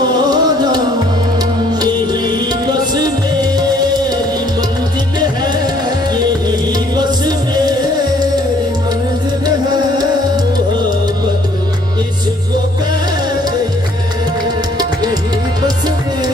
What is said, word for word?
(no speech)